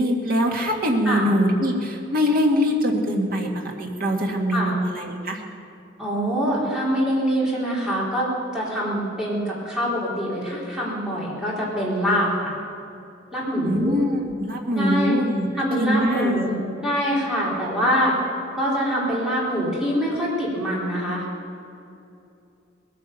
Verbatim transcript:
แล้วถ้าเป็นเมค่ะ นูที่ไม่เร่งรีบจนเกินไป ปกติเราจะทำเมค่ะ นูอะไรคะ? อ๋อ ถ้าไม่เร่งรีบใช่ไหมคะ ก็จะทำเป็นกับข้าวปกติเลย ถ้าทำบ่อยก็จะเป็นลาบค่ะ ลาบหมู อืม ลาบหมใชู ่ ทน่าำเปก็นินลาบหมู มาก ใช่ค่ะ แต่ว่าก็จะทำเป็นลาบหมูที่ไม่ค่อยติดมันนะคะ